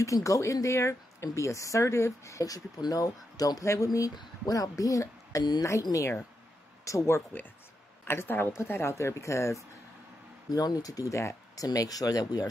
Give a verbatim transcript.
You can go in there and be assertive, make sure people know, don't play with me, without being a nightmare to work with. I just thought I would put that out there because we don't need to do that to make sure that we are